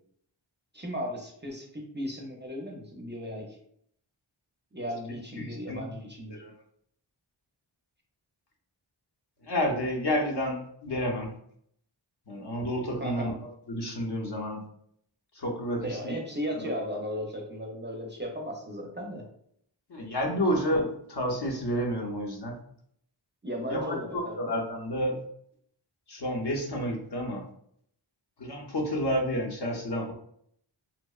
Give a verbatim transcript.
Kim abi? Spesifik bir isim verebilir misin? Bir veya iki. Yerli içindir, yabancı içindir. Herhalde yerliden veremem. Yani Anadolu takımlarını Aha. düşündüğüm zaman çok Ya rakipsiz. hepsi yatıyor abi Anadolu takımlarında. Öyle bir şey yapamazsın zaten de. Yani yerli hoca tavsiyesi veremiyorum o yüzden. Yabancı Yabancı olarak abi. hocalardan da şu an West Ham'a gitti ama Graham Potter vardı yani Chelsea'den